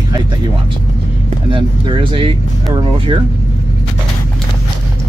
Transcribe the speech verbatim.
height that you want. And then there is a, a remote here.